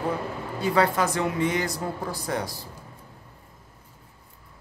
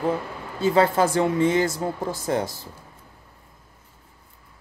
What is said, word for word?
e vai fazer o mesmo processo.